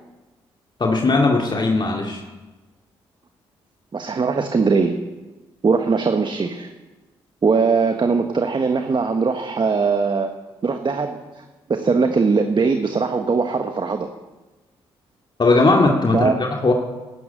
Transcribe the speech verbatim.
طب اشمعنى بورسعيد معلش؟ بس احنا رحنا اسكندريه ورحنا شرم الشيخ، وكانوا مقترحين ان احنا هنروح آه، نروح دهب. بس قال لك البعيد بصراحه والجو حر فرهضه. طب يا جماعه ما انتوا ما ف ترجعوا،